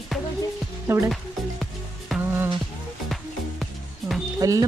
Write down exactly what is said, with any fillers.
എവിടെ? ആ എല്ലാം